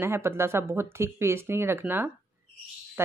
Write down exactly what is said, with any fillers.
है, पतला सा, बहुत थिक पेस्ट नहीं रखना।